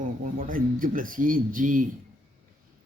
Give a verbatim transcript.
போட்டால் இங்கே ப்ளஸ் இ ஜி